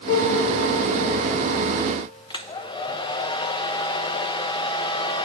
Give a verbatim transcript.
(no speech)